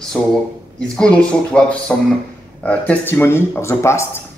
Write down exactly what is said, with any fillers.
So it's good also to have some uh, testimony of the past.